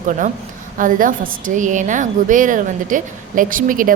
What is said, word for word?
இருக்கணும். அதுதான் ஃபஸ்ட்டு. ஏன்னா குபேரர் வந்துட்டு லக்ஷ்மி கிட்ட